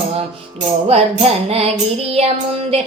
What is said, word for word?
ಗೋವರ್ಧನಗಿರಿಯ ಮುಂದೆ